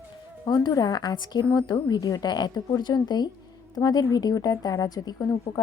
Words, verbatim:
বন্ধুরা, আজকের মতো ভিডিওটা এত পর্যন্তই। তোমাদের ভিডিওটা দ্বারা যদি কোনো উপকার